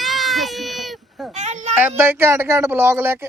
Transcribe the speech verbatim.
ਐਦਾਂ ਹੀ ਘੈਂਟ ਘੈਂਟ ਬਲੌਗ ਲੈ ਕੇ